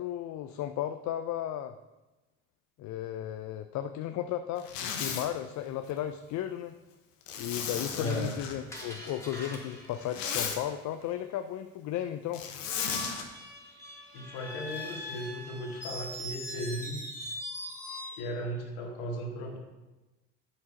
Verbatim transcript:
O São Paulo tava, é, tava querendo contratar o Neymar, é lateral esquerdo, né? E daí também é. fez, o, o Cruzeiro quis passar de São Paulo e tal, então ele acabou indo pro Grêmio, então. E foi até bom pra vocês, viu? Que eu vou te falar que esse aí, que era um que tava causando problema.